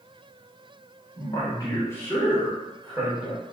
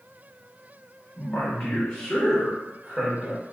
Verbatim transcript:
My dear sir, cried the